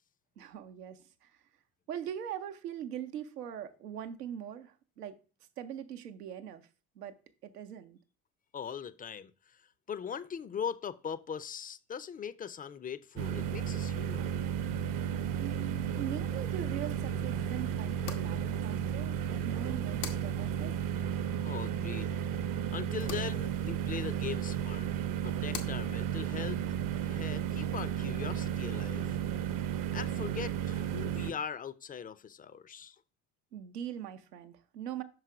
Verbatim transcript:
Oh, yes. Well, do you ever feel guilty for wanting more? Like stability should be enough, but it isn't. All the time. But wanting growth or purpose doesn't make us ungrateful, it makes us human. Maybe the real success isn't finding the ladder faster, but knowing when to step off it. Oh, agreed. Until then, we play the game smart, protect our mental health, and keep our curiosity alive, and forget who we are outside office hours. Deal, my friend. No matter